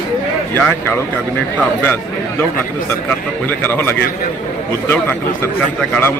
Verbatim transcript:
या शाळो कॅबिनेटचा अभ्यास उद्धव ठाकरे सरकारचा पहिले करावा लागेल. उद्धव ठाकरे सरकारच्या काळामध्ये